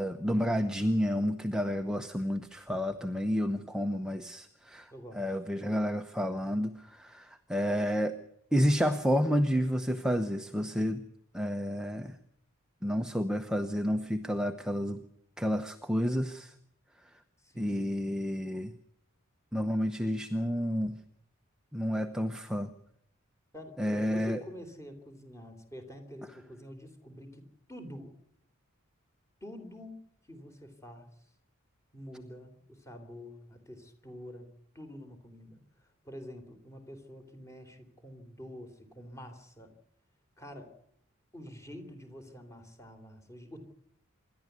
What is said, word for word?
Dobradinha é uma que a galera gosta muito de falar também, e eu não como, mas Eu é, gosto. eu vejo a galera falando. É, existe a forma de você fazer. Se você é, não souber fazer, não fica lá aquelas, aquelas coisas. E normalmente a gente não, não é tão fã. Cara, depois que eu comecei a cozinhar, despertar interesse por cozinhar, eu descobri que tudo, tudo que você faz muda o sabor, a textura, tudo numa comida. Por exemplo, uma pessoa que mexe com doce, com massa, cara, o jeito de você amassar a massa, o,